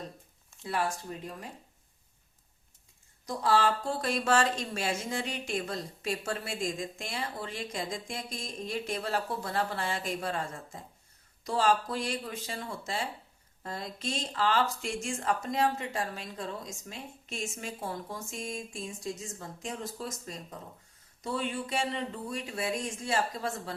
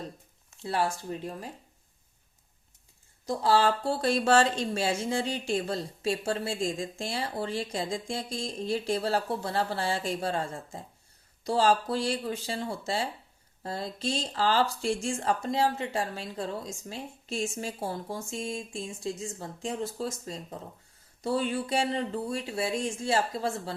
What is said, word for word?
Last video में। तो आपको कई बार इमेजिनरी टेबल पेपर में दे देते हैं और ये कह देते हैं कि ये टेबल आपको बना बनाया कई बार आ जाता है। तो आपको ये क्वेश्चन होता है कि आप स्टेजेस अपने आप डिटरमाइन करो इसमें कि इसमें कौन कौन सी तीन स्टेजेस बनती हैं और उसको एक्सप्लेन करो। तो you can do it very easily, आपके पास बना